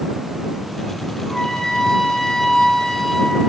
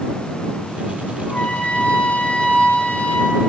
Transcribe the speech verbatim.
(no speech)